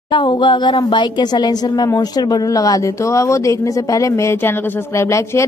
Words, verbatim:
क्या होगा अगर हम बाइक के साइलेंसर में मॉन्स्टर बलून लगा दे? तो वो देखने से पहले मेरे चैनल को सब्सक्राइब, लाइक, शेयर